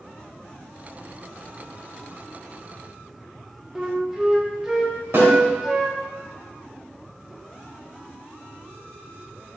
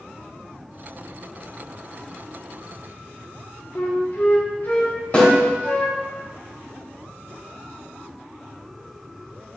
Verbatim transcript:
(no speech)